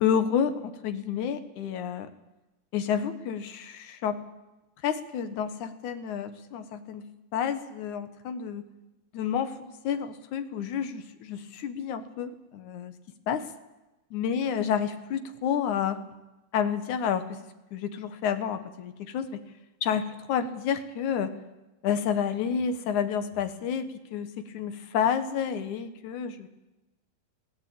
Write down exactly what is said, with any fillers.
«heureux» entre guillemets et heu et j'avoue que je suis en presque dans certaines, heu, tu sais, dans certaines phases, heu, en train de de m'enfoncer dans ce truc où juste je su je subis un peu, heu, ce qui se passe, mais heu, j'arrive plus trop à à me dire alors que c'est ce que j'ai toujours fait avant, hein, quand il y avait quelque chose, mais j'arrive plus trop à me dire que, heu, bah, ça va aller, ça va bien se passer et puis que c'est qu'une phase et que je